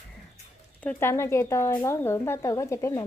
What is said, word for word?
Tôi tao nó chơi tôi lớn rồi bắt tôi có chơi bé mẹ